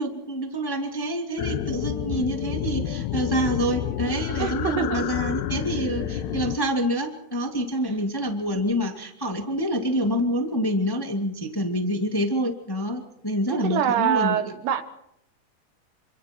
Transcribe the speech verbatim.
Được, đừng không được làm như thế, thế thì tự dưng nhìn như thế thì, ờ, già rồi. Đấy, lại giống như là một bà già như thế thì thì làm sao được nữa. Đó, thì cha mẹ mình rất là buồn, nhưng mà họ lại không biết là cái điều mong muốn của mình nó lại chỉ cần bình dị như thế thôi. Đó, nên rất Thế là tức mâu thuẫn luôn là bạn ạ. bạn